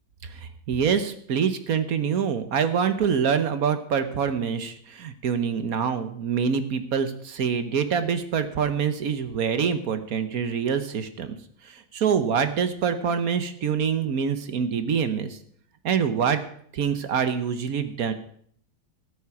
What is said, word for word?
Yes, please continue. I want to learn about performance tuning now. Many people say database performance is very important in real systems. So, what does performance tuning means in D B M S, and what things are usually done?